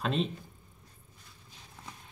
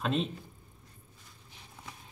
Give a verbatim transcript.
คราวนี้